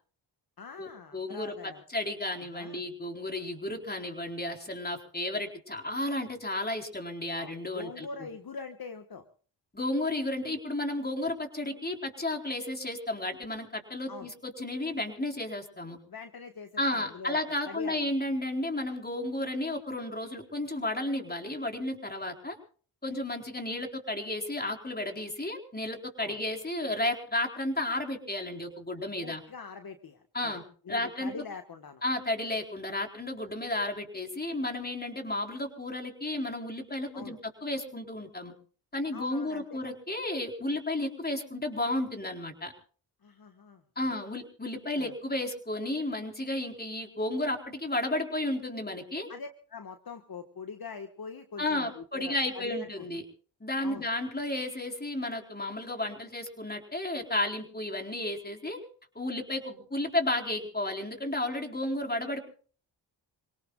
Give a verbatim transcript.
Go ఆ! గోంగూర తర్వాత పచ్చడి ఆహా! కానివ్వండి, గోంగూర ఇగురు కానివ్వండి, అసలు నా ఫేవరెట్ చాలా అంటే చాలా ఇష్టమండి ఆ వావ్! రెండు వంటలు గోంగూర కూడా. ఇగురంటే ఏమిటో? గోంగూర ఇగురంటే ఇప్పుడు మనం గోంగూర పచ్చడికి పచ్చి ఆకులేసేసి చేస్తాంగా. అంటే మనం కట్టలో అవును. తీసుకొచ్చినవి వెంటనే చేసేస్తాము. వెంటనే ఆ! చేసేస్తాం అందులో అలా ఒక కాకుండా తడియాలు. ఏంటంటే అండి, మనం గోంగూరని ఒక రెండు రోజులు కొంచెం వడలనివ్వాలి. వడిలిన తర్వాత కొంచెం మంచిగా నీళ్ళతో కడిగేసి, ఆకులు విడదీసి, నీళ్ళతో అవును. కడిగేసి రేత్ రాత్రంతా ఆరబెట్టేయాలండి ఒక గుడ్డ మీద. పూర్తిగా ఆరబెట్టేయాలి. ఆ! అది. నీళ్ళు తడి రాత్రంతా లేకుండాను. ఆ! తడి లేకుండా రాత్రంతా గుడ్డ మీద ఆరబెట్టేసి, మనమేంటంటే మామూలుగా కూరలకి మనం ఉల్లిపాయలు కొంచెం అవును. తక్కువేసుకుంటూ ఉంటాము. కానీ అవునవును. గోంగూర అంతే కదా! కూరకి ఉల్లిపాయలు ఎక్కువేసుకుంటే బావుంటుందనమాట. ఆహాహా! ఆ! అది. ఉల్ ఆ! ఉల్లిపాయలెక్కువేసుకొని మంచిగా ఇంక ఈ గోంగూర అప్పటికి వడబడిపోయి ఉంటుంది మనకి. అదే కదా! మొత్తం పొ పొడిగా అయిపోయి ఆ! కొంచెం ఇదిగా పొడిగా అయిపోయి పడినట్టు ఉంటుంది. ఉంటుంది. దాన్ని అవును. దాంట్లో ఏసేసి మనకు మామూలుగా వంటలు చేసుకున్నట్టే తాలింపు ఇవన్నీ ఏసేసి ఉల్లిపాయ కు ఉల్లిపాయ బాగా ఏగిపోవాలి. ఎందుకంటే ఆల్రెడీ గోంగూర వడబడిపోయి